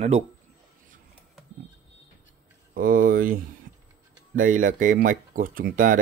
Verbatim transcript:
nó đục. Ôi, đây là cái mạch của chúng ta đây.